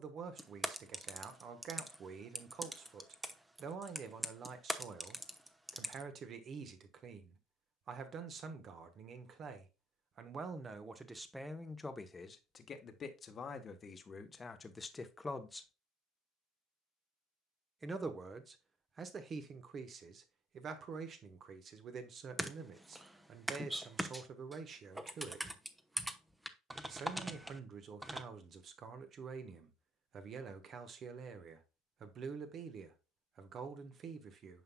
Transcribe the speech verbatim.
The worst weeds to get out are goutweed and coltsfoot. Though I live on a light soil, comparatively easy to clean, I have done some gardening in clay, and well know what a despairing job it is to get the bits of either of these roots out of the stiff clods. In other words, as the heat increases, evaporation increases within certain limits and bears some sort of a ratio to it. So many hundreds or thousands of scarlet geranium, of yellow calceolaria, of blue lobelia, of golden feverfew,